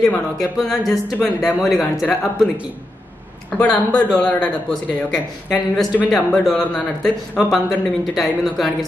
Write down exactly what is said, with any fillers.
Okay. അപ്പോൾ ഞാൻ just ഇപ്പോൾ ഡെമോയിൽ കാണിച്ചുതരാം. അപ്പ് നിൽക്കി അപ്പോൾ അമ്പത് ഡോളറുടെ ഡെപ്പോസിറ്റ് ആയി. ഓക്കെ, ഞാൻ ഇൻവെസ്റ്റ്മെന്റ് അമ്പത് ഡോളറിനാണ് എടുത്ത്. അപ്പോൾ പന്ത്രണ്ട് മിനിറ്റ് ടൈം എന്നൊക്കെ കാണിക്കും.